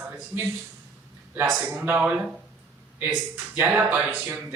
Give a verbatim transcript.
establecimientos. La segunda ola es ya la aparición de